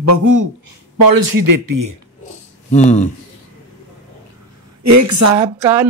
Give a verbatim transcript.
बहू पॉलिसी देती है। हम्म एक साहब का